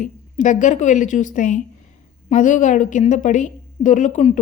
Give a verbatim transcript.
దగ్గరకు వెళ్ళి చూస్తే మధుగాడు కింద పడి దొర్లుకుంటూ